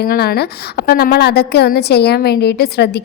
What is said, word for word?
കാര്യങ്ങളാണ്. അപ്പോൾ നമ്മൾ അതൊക്കെ ഒന്ന് ചെയ്യാൻ വേണ്ടിയിട്ട് ശ്രദ്ധിക്കുക.